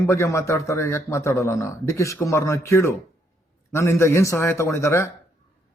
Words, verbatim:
ಬಗ್ಗೆ ಮಾತಾಡ್ತಾರೆ, ಯಾಕೆ ಮಾತಾಡೋಲ್ಲ? ಡಿ ಕೆ ಶಿವಕುಮಾರ್ನ ಕೇಳು, ನನ್ನಿಂದ ಏನು ಸಹಾಯ ತಗೊಂಡಿದ್ದಾರೆ,